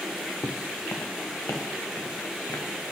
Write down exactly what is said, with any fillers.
(no speech)